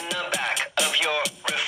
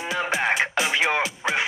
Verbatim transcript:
(no speech)